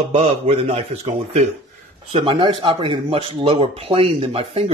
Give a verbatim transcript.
above where the knife is going through. So my knife's operating at a much lower plane than my finger